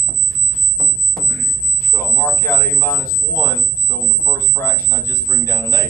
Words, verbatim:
So I'll mark out a minus one, so on the first fraction I just bring down an eight.